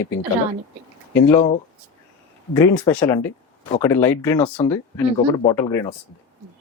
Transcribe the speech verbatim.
Pink colour. ఇందులో green special అండి, ఒకటి లైట్ గ్రీన్ వస్తుంది అండ్ ఇంకొకటి బాటిల్ గ్రీన్ వస్తుంది.